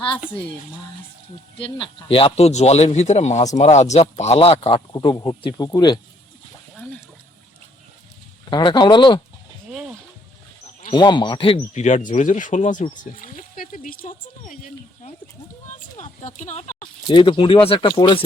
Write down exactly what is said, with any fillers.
আছে মাছ ফুটেন না, এত জলের ভিতরে মাছ মারা আজ যা পালা, কাঠকুটো ভর্তি পুকুরে। কাঁকড়া কামড়ালো? ওমা মাঠে বিরাট জোরে জোরে শোল মাছ উঠছে। এই তো পুঁটি মাছ একটা পড়েছে।